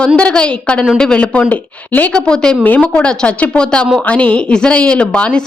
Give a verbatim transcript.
తొందరగా ఇక్కడ నుండి వెళ్ళిపోండి, లేకపోతే మేము కూడా చచ్చిపోతాము అని ఇజ్రాయేలు బానిస